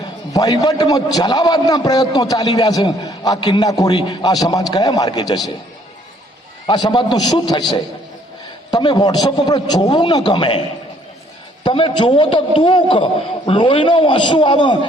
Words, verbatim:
વહીવટમાં જલાવાદના પ્રયત્નો ચાલી રહ્યા છે. આ કિન્નાખોરી, આ સમાજ કયા માર્ગે જશે? આ સમાજનું શું થશે? તમે વોટ્સઅપ ઉપર જોવું ન ગમે, તમે જોવો તો દુઃખ, લોહીનો આંસુ આવે.